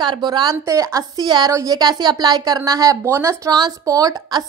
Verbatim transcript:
carburante अस्सी euro, ये कैसे अप्लाई करना है। Bonus transport